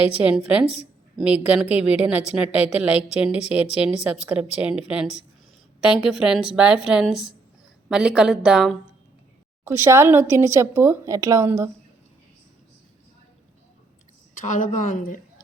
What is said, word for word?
Try చేయండి friends. మీకు కనుక ఈ వీడియో నచ్చినట్టయితే లైక్ చేయండి, షేర్ చేయండి, సబ్స్క్రైబ్ చేయండి friends. Thank you friends. Bye friends. మళ్ళీ కలుద్దాం. కుషాల్ నువ్వు తిని చెప్పు ఎట్లా ఉందో. చాలా బాగుంది.